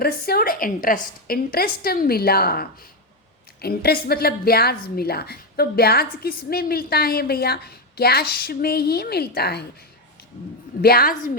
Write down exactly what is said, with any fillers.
Received interest, interest मिला, interest मतलब ब्याज मिला। तो ब्याज किस में मिलता है भैया? कैश में ही मिलता है। ब्याज